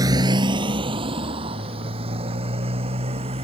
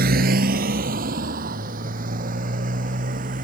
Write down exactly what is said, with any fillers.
(no speech)